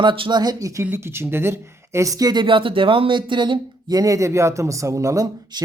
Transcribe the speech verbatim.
Sanatçılar hep ikillik içindedir. Eski edebiyatı devam mı ettirelim, yeni edebiyatı mı savunalım?